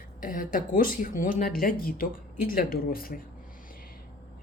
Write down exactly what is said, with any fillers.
Також їх можна для діток і для дорослих.